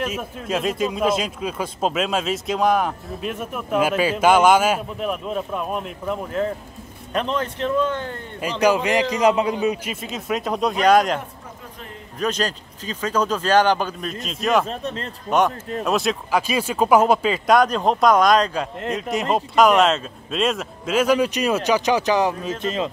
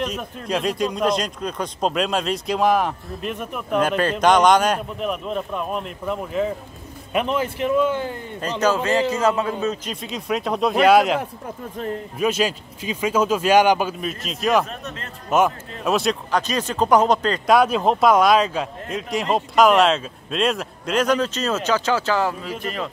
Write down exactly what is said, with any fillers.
Que, que às vezes tem muita gente com esse problema, às vezes que é uma... Firmeza total. Né, apertar lá, né? Modeladora para homem, para mulher. É nóis, Queiroz! Então valeu, vem valeu. Aqui na Banca do Mirtim, fica em frente à rodoviária. Viu, gente? Fica em frente à rodoviária, na Banca do Mirtim aqui, ó. Exatamente, com ó, certeza. Você, aqui você compra roupa apertada e roupa larga. É, ele tem roupa larga. Beleza? Beleza, Miltinho? Tchau, tchau, tchau, Miltinho.